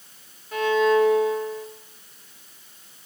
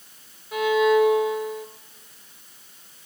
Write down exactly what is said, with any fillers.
(no speech)